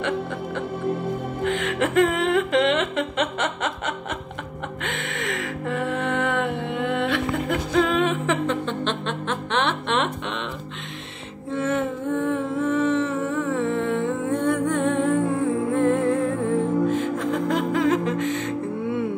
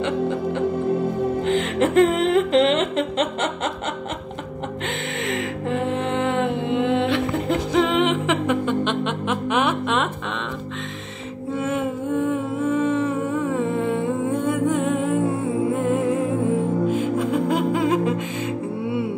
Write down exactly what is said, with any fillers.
(no speech)